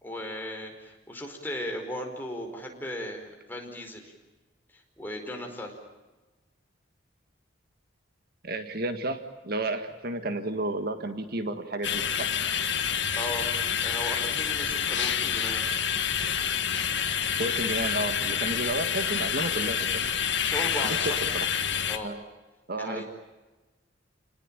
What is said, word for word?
و... وشفت برضو بحب فان ديزل وجوناثان. آه، الحزام صح؟ اللي هو آخر فيلم كان نازل له، اللي هو كان بيه كيبر والحاجات دي صح؟ اه يعني هو اخر فيلم نزل كان وركينج مان. وركينج مان اه اللي كان نازل أول حاجة من أفلامه كلها كده. هو بعض مفيش صح؟ ستة الصراحة. اه اه دي اه حقيقة. عارف.